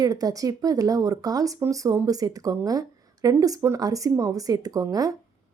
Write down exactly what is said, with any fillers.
எடுத்தாச்சு. இப்போ இதில் ஒரு கால் ஸ்பூன் சோம்பு சேர்த்துக்கோங்க. ரெண்டு ஸ்பூன் அரிசி மாவு சேர்த்துக்கோங்க.